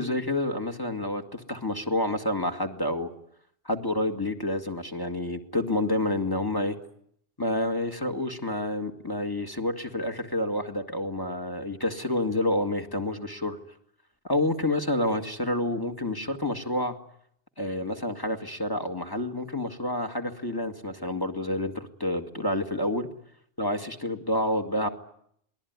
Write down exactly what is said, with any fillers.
زي كده مثلا لو هتفتح مشروع مثلا مع حد او حد قريب ليك، لازم عشان يعني تضمن دايما ان هما ايه ما يسرقوش، ما ما يسيبوكش في الاخر كده لوحدك، او ما يكسلوا ينزلوا او ما يهتموش بالشغل. او ممكن مثلا لو هتشتغلوا ممكن مش شرط مشروع، آه، مثلا حاجة في الشارع او محل، ممكن مشروع حاجة فريلانس مثلا برضو زي اللي انت كنت بتقول عليه في الاول. لو عايز تشتري بضاعة وتبيعها